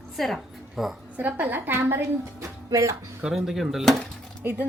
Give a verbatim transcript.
syrup syrup അല്ല tamarind വെള്ളം ഇത്